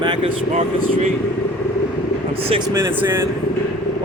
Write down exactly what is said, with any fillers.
Market Street. I'm six minutes in.